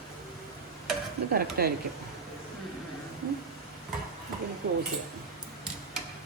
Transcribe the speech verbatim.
ഇത് കറക്റ്റായിരിക്കും. ക്ലോസ് ചെയ്യാം.